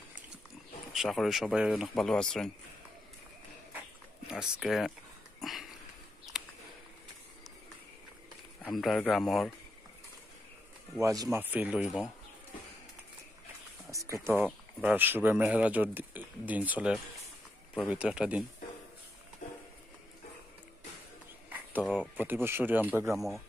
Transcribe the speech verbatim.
আশা করি সবাই অনেক ভালো আছেন। আজকে আমরা গ্রামের ওয়াজ মাহফিল লইব। আজকে তো শুভে মেহরাজের দিন চলে, পবিত্র একটা দিন। তো প্রতি বছরই আমরা গ্রামে